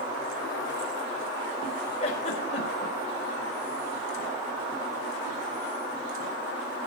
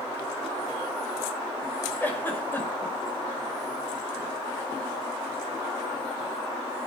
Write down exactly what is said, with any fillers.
(no speech)